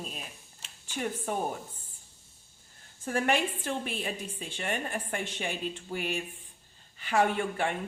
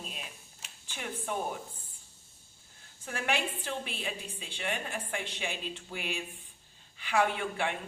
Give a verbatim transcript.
it. Two of Swords. So there may still be a decision associated with how you're going